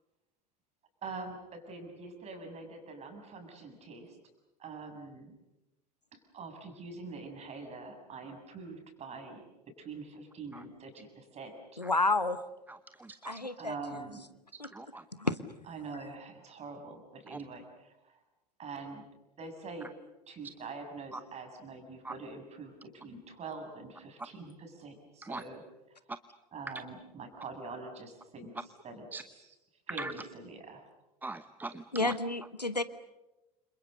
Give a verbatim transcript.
Um, but then yesterday when they did the lung function test, um, after using the inhaler, I improved by between fifteen and thirty percent. Wow. I hate that um, test. I know, it's horrible, but anyway. And they say to diagnose asthma, you've got to improve between twelve and fifteen percent. So um, my cardiologist thinks that it's fairly severe. Yeah, do you, did they